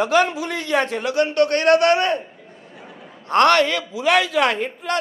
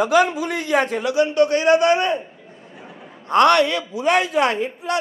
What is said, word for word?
લગન ભૂલી ગયા છે. લગન તો કર્યા હતા ને. હા, એ ભૂલાઈ જાય એટલા